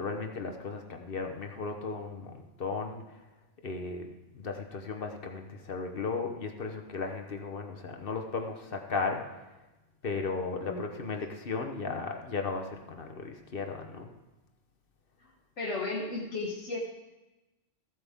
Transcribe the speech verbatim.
Realmente las cosas cambiaron, mejoró todo un montón, eh, la situación básicamente se arregló y es por eso que la gente dijo, bueno, o sea, no los podemos sacar, pero la próxima elección ya, ya no va a ser con algo de izquierda, ¿no? Pero ven, ¿y qué hicieron?